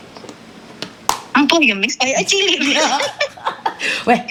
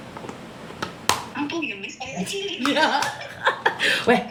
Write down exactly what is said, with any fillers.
Ang poyo, miss. Ay, ay, chili. Weh,